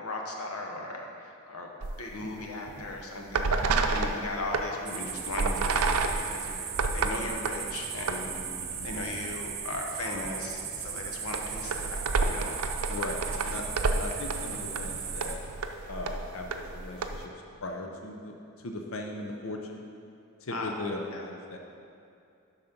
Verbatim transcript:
rock star or a, or a big movie actor or something. And you got all these people just running through. They know you're rich and they know you are famous, so they just want a piece of that. Right. I, I think some of the things that uh, have relationships prior to the, to the fame and the fortune typically um, are yeah.